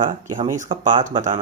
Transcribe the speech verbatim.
था कि हमें इसका पाथ बताना